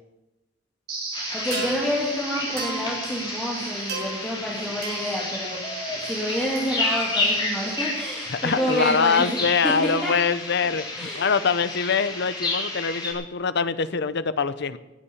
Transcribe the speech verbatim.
Ok, yo lo había visto más por el lado chismoso y divertido para que buena idea, pero si lo veía de ese lado, parece mejor. No, sea, no puede ser. Claro, también si ves lo de chismoso, tener visión nocturna también te sirve, métete para los chismos.